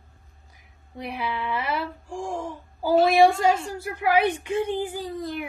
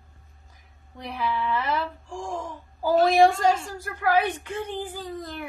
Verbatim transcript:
We have, oh, we also have some surprise goodies in here.